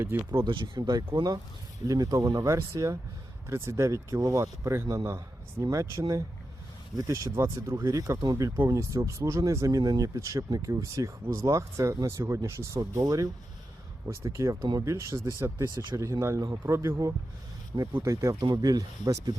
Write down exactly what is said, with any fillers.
В продажі Hyundai Kona, лімітована версія, тридцять дев'ять кіловат, пригнана з Німеччини. дві тисячі двадцять другий рік, автомобіль повністю обслужений, замінені підшипники у всіх вузлах, це на сьогодні шістсот доларів. Ось такий автомобіль, шістдесят тисяч оригінального пробігу. Не путайте, автомобіль без підготовки.